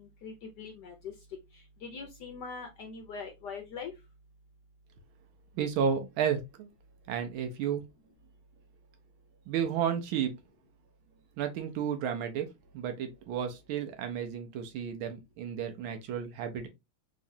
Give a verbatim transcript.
Incredibly majestic. Did you see my any wi- wildlife? We saw elk and a few bighorn sheep. Nothing too dramatic, but it was still amazing to see them in their natural habitat.